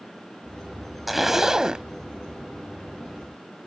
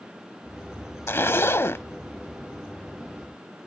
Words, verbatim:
(no speech)